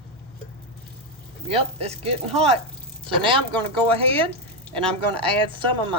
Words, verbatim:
Yep, it's getting hot. So now I'm going to go ahead and I'm going to add some of my